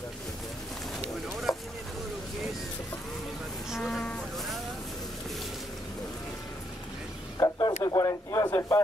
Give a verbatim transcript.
Bueno, ahora viene todo lo que es Colorada. catorce cuarenta y dos España.